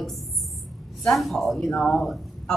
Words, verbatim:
example, you know,